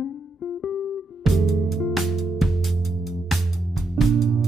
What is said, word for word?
(no speech)